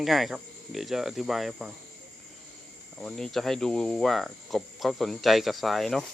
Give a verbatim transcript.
ง่ายครับเดี๋ยวจะอธิบายให้ฟังวันนี้จะให้ดูว่ากบเขาสนใจกับทรายเนาะ